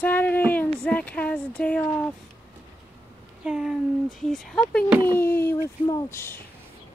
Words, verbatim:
Saturday and Zach has a day off and he's helping me with mulch.